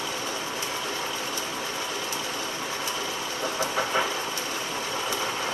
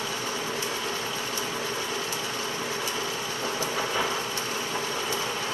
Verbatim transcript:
(no speech)